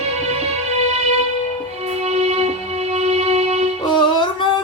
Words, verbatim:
(no speech)